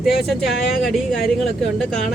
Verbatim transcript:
അത്യാവശ്യം ചായ കടി കാര്യങ്ങളൊക്കെ ഉണ്ട് കാണാൻ.